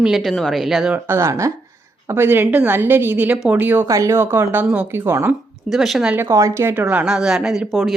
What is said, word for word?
Millet എന്ന് പറയില്ല, അത് അതാണ്. അപ്പോൾ ഇത് രണ്ടും നല്ല രീതിയിൽ പൊടിയോ കല്ലോ ഒക്കെ ഉണ്ടോയെന്ന് നോക്കിക്കോണം. ഇത് പക്ഷേ നല്ല ക്വാളിറ്റി ആയിട്ടുള്ളതാണ്, അത് കാരണം ഇതിൽ പൊടിയോ